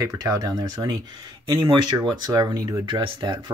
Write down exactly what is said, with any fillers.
paper towel down there. So any any moisture whatsoever, we need to address that